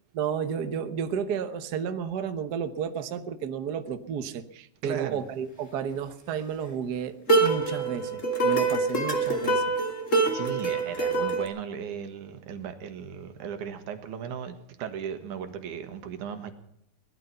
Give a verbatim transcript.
No, yo, yo, yo creo que hacer la mejora nunca lo pude pasar porque no me lo propuse, pero Claro. Ocari- Ocarina of Time me lo jugué muchas veces, me lo pasé muchas veces. Sí, era muy bueno el, el, el, ba- el, el Ocarina of Time, por lo menos. Claro, yo me acuerdo que un poquito más